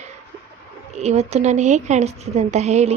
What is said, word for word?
ಇವತ್ತು ನಾನು ಹೇಗೆ ಕಾಣಿಸ್ತಿದ್ದೆ ಅಂತ ಹೇಳಿ.